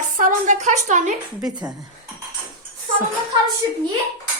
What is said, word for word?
Salonda kaç tane? Bir tane. Salonda karışık niye?